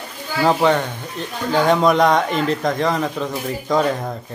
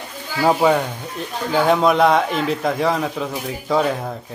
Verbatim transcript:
No, pues les hacemos la invitación a nuestros suscriptores a que